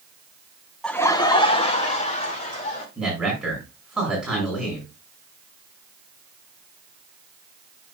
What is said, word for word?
Ned Rector thought it time to leave.